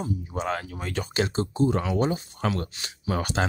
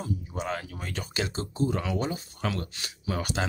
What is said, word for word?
voilà ñu may jox quelques cours en wolof xam nga ma waxtaan